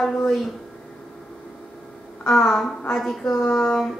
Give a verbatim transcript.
lui A, adică